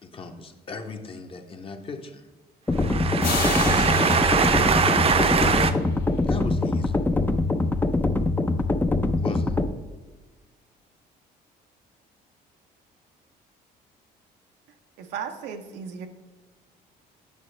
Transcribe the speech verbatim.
becomes everything that in that picture. That was easy, wasn't it? If I say it's easier,